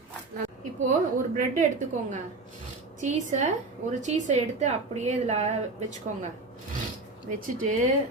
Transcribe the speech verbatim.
இப்போது ஒரு பிரெட் எடுத்துக்கோங்க. சீஸை ஒரு சீஸை எடுத்து அப்படியே இதில் வச்சுக்கோங்க. வச்சுட்டு